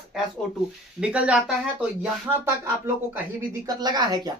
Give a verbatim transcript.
S O two निकल जाता है। तो यहां तक आप लोग को कहीं भी दिक्कत लगा है क्या?